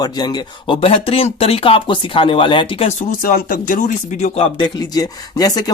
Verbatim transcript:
पड़ जाएंगे और बेहतरीन तरीका आपको सिखाने वाले हैं, ठीक है। शुरू से अंत तक जरूर इस वीडियो को आप देख लीजिए। जैसे कि